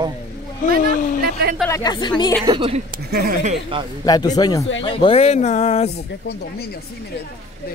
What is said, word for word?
Bueno, le presento la casa mía. La de tus sueños. Buenas. Como que es condominio, así, mire.